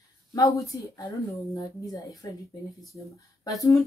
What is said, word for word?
Mawuti, I don't know, ngakubiza a friend with benefits number. But